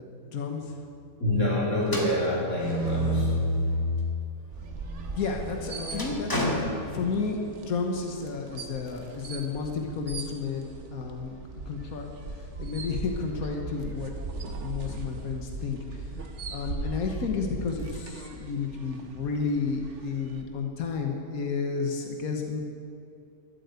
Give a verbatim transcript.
Drums? No, nobody ever playing drums. Yeah, that's I think that's for me. Drums is the is the is the most difficult instrument. Um, contra- maybe contrary to what most of my friends think, um, and I think it's because it's you need to be really in, on time. Is I guess